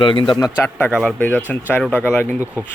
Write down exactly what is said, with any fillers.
কিন্তু আপনার চারটা কালার পেয়ে যাচ্ছেন, চারোটা কালার কিন্তু খুব